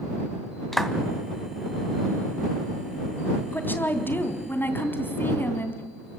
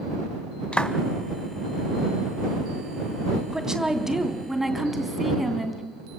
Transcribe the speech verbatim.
What shall I do when I come to see him and